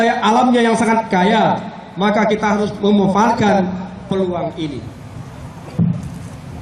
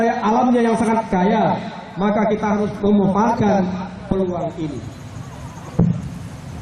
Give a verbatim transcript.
alamnya yang sangat kaya, maka kita harus memanfaatkan peluang ini.